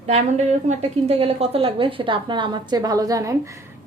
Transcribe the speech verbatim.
ডায়মন্ডের এরকম একটা কিনতে গেলে কত লাগবে সেটা আপনারা আমার চেয়ে ভালো জানেন।